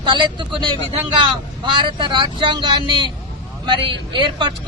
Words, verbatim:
తలెత్తుకునే విధంగా భారత రాజ్యాంగాన్ని మరి ఏర్పరచుకున్నారు.